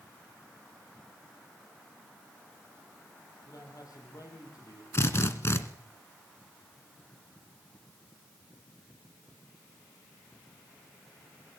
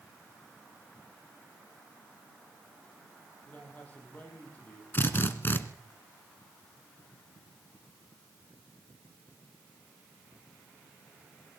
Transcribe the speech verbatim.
Now have some writing to do.